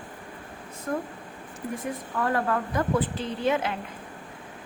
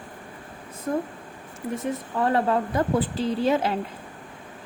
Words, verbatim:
So this is all about the posterior end.